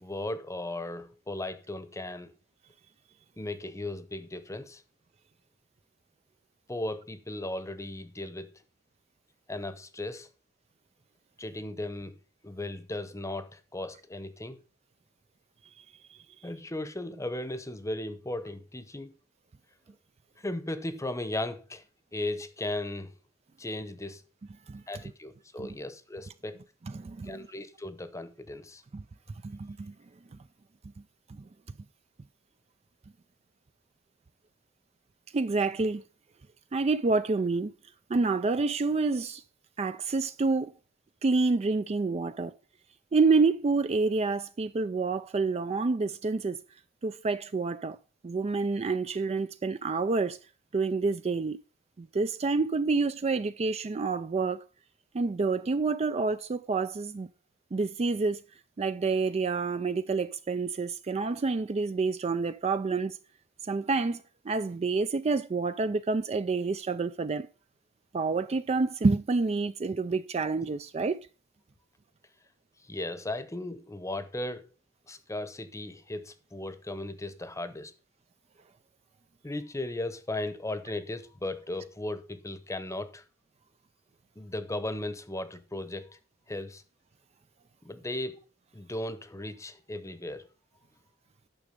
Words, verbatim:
word or polite tone can make a huge big difference. Poor people already deal with enough stress. Treating them well does not cost anything. And social awareness is very important. Teaching empathy from a young age can change this attitude. So, yes, respect can restore the confidence. Exactly. I get what you mean. Another issue is access to clean drinking water. In many poor areas, people walk for long distances to fetch water. Women and children spend hours doing this daily. This time could be used for education or work, and dirty water also causes diseases like diarrhea. Medical expenses can also increase based on their problems. Sometimes, as basic as water becomes a daily struggle for them. Poverty turns simple needs into big challenges, right? Yes, I think water scarcity hits poor communities the hardest. Rich areas find alternatives, but uh, poor people cannot. The government's water project helps, but they don't reach everywhere.